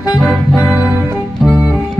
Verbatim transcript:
(no speech)